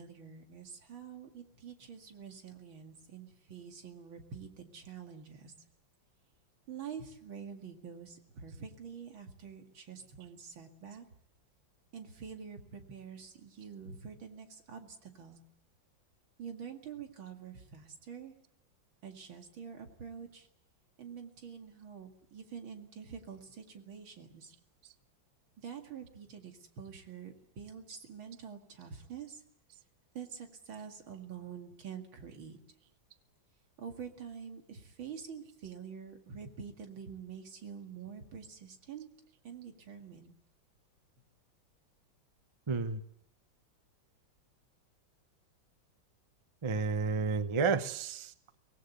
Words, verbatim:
Failure is how it teaches resilience in facing repeated challenges. Life rarely goes perfectly after just one setback, and failure prepares you for the next obstacle. You learn to recover faster, adjust your approach, and maintain hope even in difficult situations. That repeated exposure builds mental toughness that success alone can't create. Over time, facing failure repeatedly makes you more persistent and determined. Hmm. And yes.